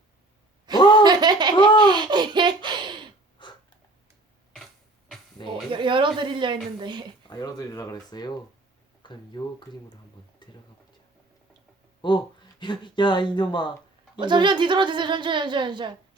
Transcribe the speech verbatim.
네. 어, 여, 열어드리려 했는데. 아, 열어드리려 그랬어요? 그럼 요 그림으로 한번 데려가 보자. 오! 야, 야 이놈아. 어, 잠시만 뒤돌아주세요. 잠시만 잠시만 잠시만.